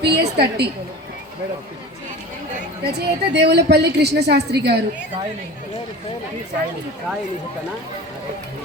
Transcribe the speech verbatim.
PS thirty రచయిత దేవులపల్లి కృష్ణశాస్త్రి గారు.